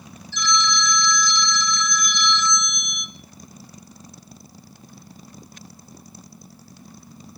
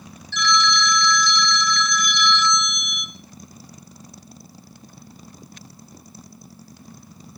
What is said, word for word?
(no speech)